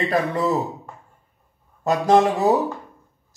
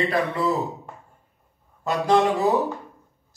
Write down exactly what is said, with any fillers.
మీటర్లు. పద్నాలుగు